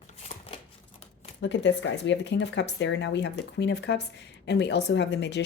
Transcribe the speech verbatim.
Look at this, guys. We have the King of Cups there. Now we have the Queen of Cups, and we also have the Magician.